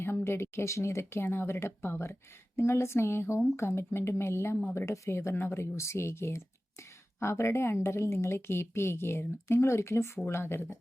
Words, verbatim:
സ്നേഹം, ഡെഡിക്കേഷൻ, ഇതൊക്കെയാണ് അവരുടെ പവർ. നിങ്ങളുടെ സ്നേഹവും കമ്മിറ്റ്മെൻറ്റും എല്ലാം അവരുടെ ഫേവറിന് അവർ യൂസ് ചെയ്യുകയായിരുന്നു. അവരുടെ അണ്ടറിൽ നിങ്ങളെ കീപ്പ് ചെയ്യുകയായിരുന്നു. നിങ്ങൾ ഒരിക്കലും ഫൂളാകരുത്.